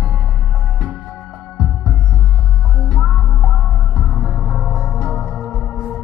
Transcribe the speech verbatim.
(no speech)